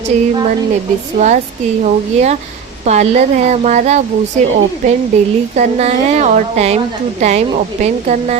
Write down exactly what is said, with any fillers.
चाहिए मन ने विश्वास की हो गया। पार्लर है हमारा, वो उसे ओपन डेली करना है और टाइम टू टाइम ओपन करना है।